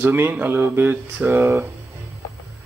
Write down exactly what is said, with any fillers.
Zoom in a little bit. Uh,